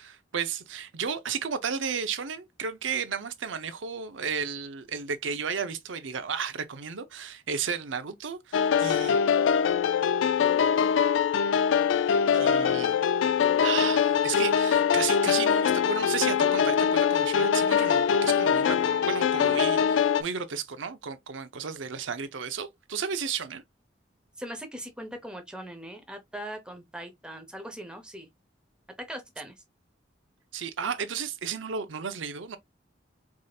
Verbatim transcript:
Pues yo, así como tal de shonen, creo que nada más te manejo el, el de que yo haya visto y diga, ah, recomiendo, es el Naruto y, y ah, es que casi, casi no he visto, bueno, no sé si a tu contar te cuenta como shonen, según yo no, porque es como muy malo, ¿no? Bueno, como muy, muy grotesco, ¿no? Como, como en cosas de la sangre y todo eso. ¿Tú sabes si es shonen? Se me hace que sí cuenta como shonen, ¿eh? Attack on Titans, algo así, ¿no? Sí. Ataca a los titanes. Sí, ah, entonces ese no lo, no lo has leído, ¿no?